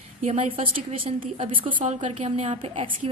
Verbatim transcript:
ये हमारी first equation थी। अब इसको सॉल्व करके हमने यहाँ पे x की